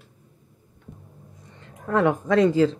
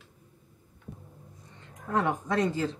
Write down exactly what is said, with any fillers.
Alors غادي ندير